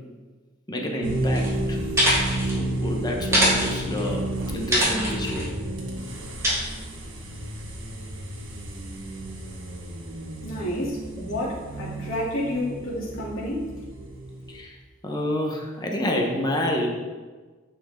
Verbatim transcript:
make an impact. Well, that's why I just uh, interest in this way. Nice. What attracted you to this company? Uh, I think I admire